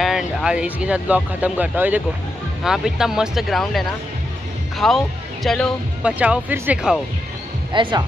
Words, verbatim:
And आज इसके साथ ब्लॉग ख़त्म करता हूँ। देखो यहाँ पे इतना मस्त ग्राउंड है ना, खाओ चलो बचाओ फिर से खाओ ऐसा।